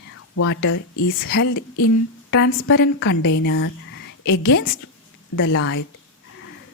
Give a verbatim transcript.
Water is held in transparent container against the light.